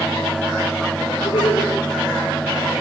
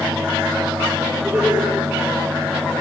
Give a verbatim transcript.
(no speech)